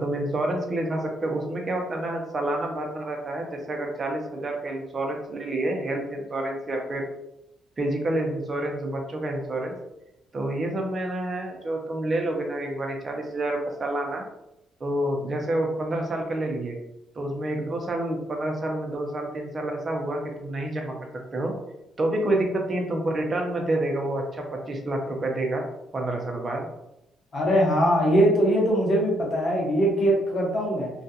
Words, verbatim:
तुम इंश्योरेंस के लिए जा सकते हो। उसमें क्या होता है ना, सालाना भरना रहता है। जैसे अगर चालीस हजार का इंश्योरेंस ले लिए, हेल्थ इंश्योरेंस या फिर फिजिकल इंश्योरेंस, बच्चों का इंश्योरेंस, तो ये सब में ना है, जो तुम ले लोगे ना एक बार चालीस हजार रुपये सालाना, तो जैसे वो पंद्रह साल का ले लिए, तो उसमें एक दो साल, पंद्रह साल में दो साल तीन साल ऐसा हुआ कि तुम नहीं जमा कर सकते हो, तो भी कोई दिक्कत नहीं है, तुमको रिटर्न में दे देगा वो। अच्छा पच्चीस लाख रुपए देगा पंद्रह साल बाद। अरे हाँ, ये तो ये तो मुझे भी पता है, ये किया करता हूँ मैं।